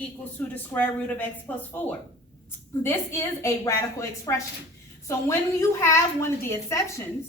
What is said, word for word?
equals to the square root of x plus four. This is a radical expression. So when you have one of the exceptions,